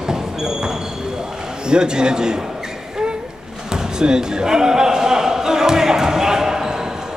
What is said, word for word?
你要几年级？四年级啊。